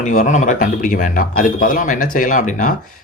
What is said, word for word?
பண்ணி வரோம், நம்ம கண்டுபிடிக்க வேண்டாம். அதுக்கு பதிலாக நம்ம என்ன செய்யலாம் அப்படின்னா,